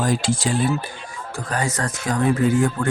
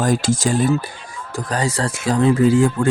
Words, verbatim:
IT channel. তো guys আজকে আমি বেরিয়ে পড়ে